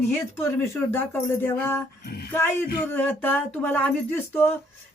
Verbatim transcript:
हेच परमेश्वर दाखवलं देवा. काही दूर आता तुम्हाला आम्ही दिसतो